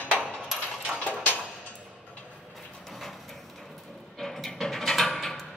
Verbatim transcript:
(no speech)